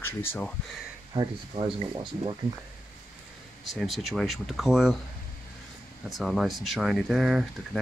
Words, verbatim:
actually, so hardly surprising it wasn't working. Same situation with the coil. That's all nice and shiny there. The